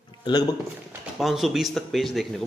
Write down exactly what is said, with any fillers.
लगभग पाँच सौ बीस तक पेज देखने को